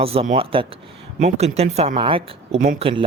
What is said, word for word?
نظم وقتك، ممكن تنفع معاك وممكن لا.